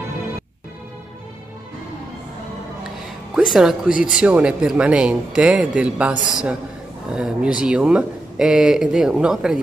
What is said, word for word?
Questa è un'acquisizione permanente del Bus Museum ed è un'opera di